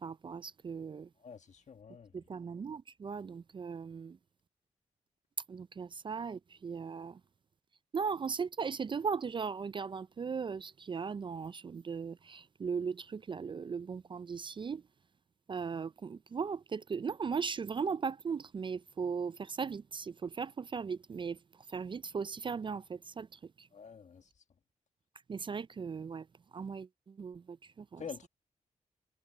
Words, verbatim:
par rapport à ce que, Ouais, c'est sûr, ouais. que tu as maintenant, tu vois. Donc, euh, donc il y a ça. Et puis, euh, non, renseigne-toi, essaie de voir déjà, regarde un peu euh, ce qu'il y a dans sur de, le, le truc là, le, le bon coin d'ici. Euh, qu'on- voir, peut-être que. Non, moi je suis vraiment pas contre, mais il faut faire ça vite. S'il faut le faire, faut le faire vite. Mais pour faire vite, faut aussi faire bien en fait, c'est ça le truc. Ouais, ouais, c'est ça. Mais c'est vrai que, ouais, pour un mois et demi de voiture, euh, Après, il y a le ça